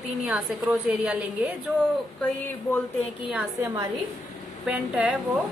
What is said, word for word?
तीन यहाँ से क्रॉच एरिया लेंगे। जो कई बोलते हैं कि यहाँ से हमारी पेंट है वो